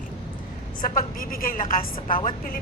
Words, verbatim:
sa pagbibigay lakas sa bawat Pilipino